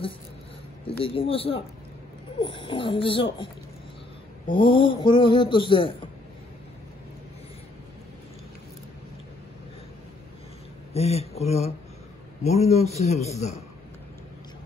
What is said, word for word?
出てきました。なんでしょう。おお、これはひょっとして。えー、これは森の生物だ。